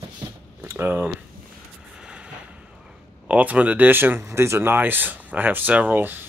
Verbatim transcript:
Um, Ultimate Edition. These are nice. I have several.